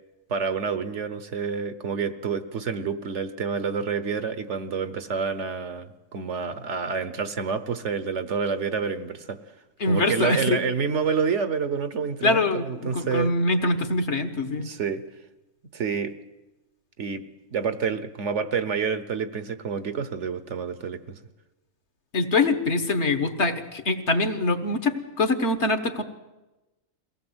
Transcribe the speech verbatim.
para una dueña, no sé, como que tuve- puse en loop la- el tema de la Torre de Piedra y cuando empezaban a, como a, a adentrarse más, puse el de la Torre de la Piedra, pero inversa. Como que la- Inversa, el, el sí. mismo melodía, pero con otro instrumento. Claro, con, con Entonces, una instrumentación diferente, sí. sí, sí. Y, y aparte del, como aparte del mayor del Twilight Princess, como qué cosas te gusta más del Twilight Princess. El Twilight Princess me gusta. eh, También lo- muchas cosas que me gustan harto es como